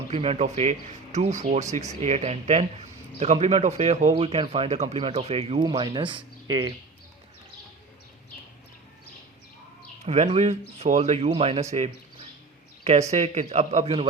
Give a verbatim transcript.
complement of A, two, four, six, eight and ten. The complement of A, how we can find the complement of A? U minus A. When we solve the U minus A, कैसे कि अब अब